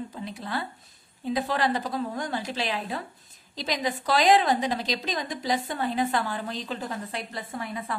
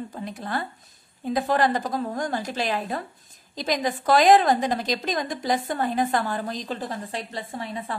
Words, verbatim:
பண்ணிக்கலாம். இந்த ஃபோர் அந்த பக்கம் போகும்போது மல்டிப்ளை ஆகிடும். இப்போ இந்த ஸ்கொயர் வந்து நமக்கு எப்படி வந்து ப்ளஸ் மைனஸாக மாறுமோ, ஈக்குவல் டு அந்த சைட் ப்ளஸ் மைனஸாக